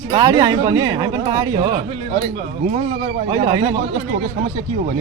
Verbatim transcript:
पहाडी हामी पनि हामी पनि पहाडी हो। अरे घुमन नगरपालिका अहिले हैन कस्तो हो समस्या के हो भने